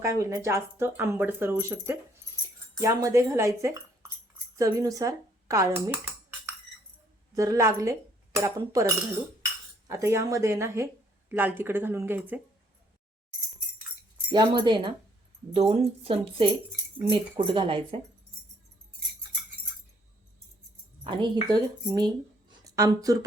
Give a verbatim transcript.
काय होईल ना, जास्त आंबटसर होऊ शकते. यामध्ये घालायचे चवीनुसार काळं मीठ. जर लागले तर आपण परत घालू. आता यामध्ये ना हे लाल तिखट घालून घ्यायचे. यामध्ये ना दोन चमचे मेथकूट घालायचे. आणि इथं मी आमचूर